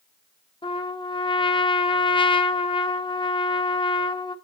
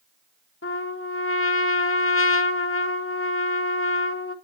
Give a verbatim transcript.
(no speech)